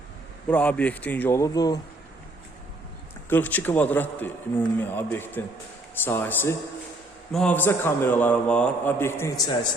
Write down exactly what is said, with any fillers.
Bura obyektin yoludur. qırx iki kvadratdır ümumi obyektin sahəsi. Mühafizə kameraları var obyektin içərisində.